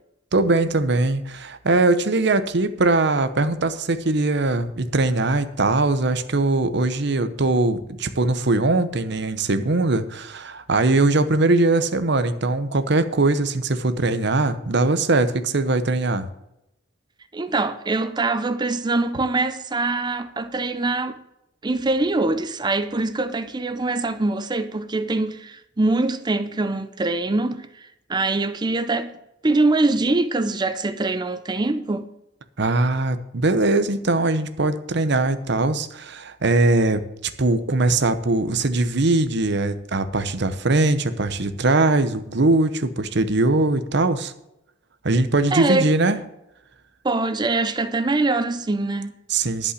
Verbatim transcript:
Tô bem também. É, eu te liguei aqui pra perguntar se você queria ir treinar e tal. Eu acho que eu, hoje eu tô, tipo, eu não fui ontem, nem em segunda. Aí hoje é o primeiro dia da semana, então qualquer coisa assim que você for treinar, dava certo. O que que você vai treinar? Então, eu tava precisando começar a treinar inferiores. Aí por isso que eu até queria conversar com você, porque tem muito tempo que eu não treino. Aí eu queria até pedir umas dicas, já que você treina há um tempo. Ah, beleza, então a gente pode treinar e tal. É, tipo, começar por. Você divide é, a parte da frente, a parte de trás, o glúteo, o posterior e tal. A gente pode dividir, É, né? pode, é, acho que é até melhor assim, né? Sim,